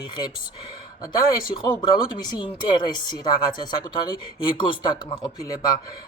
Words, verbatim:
იღებს და ეს იყო უბრალოდ მისი ინტერესი რაღაცა საკუთარი ეგოს დაკმაყოფილება